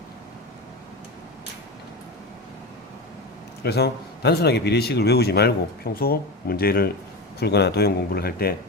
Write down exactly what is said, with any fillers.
그래서 단순하게 비례식을 외우지 말고 평소 문제를 풀거나 도형 공부를 할 때